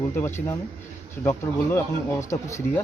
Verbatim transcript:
বলতে পারছি না আমি, ডক্টর বললো এখন অবস্থা খুব সিরিয়াস।